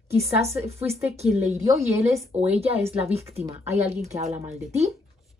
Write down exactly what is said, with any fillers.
Quizás fuiste quien le hirió y él es o ella es la víctima. Hay alguien que habla mal de ti.